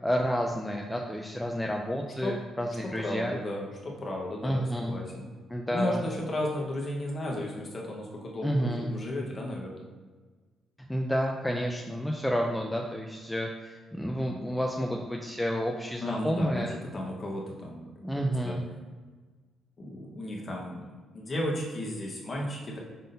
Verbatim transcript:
э, разные, да, то есть разные Что работы, разные что правда, друзья. да, что правда, да, я Мгм. согласен. Ну, может, Да. насчет разных друзей не знаю, в зависимости от того, насколько долго вы Мгм. дружбу живете, да, наверное. Да, конечно, но все равно, да, то есть, э, м, в у вас могут быть, э, общие А, ну да, да, знакомые. типа там у кого-то там, как говорится, Мгм. у у них там девочки, здесь мальчики,